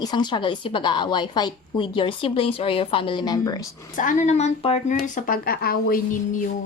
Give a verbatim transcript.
Isang struggle is yung pag-aaway, fight with your siblings or your family members. Sa ano naman, partner, sa pag-aaway ninyo,